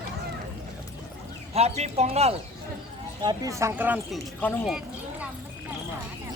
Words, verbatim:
Happy pongal, happy Sankranti, Kanuma.